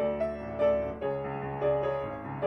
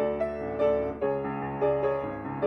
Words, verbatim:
(no speech)